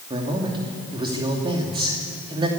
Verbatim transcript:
For a moment, it was the old man's, and then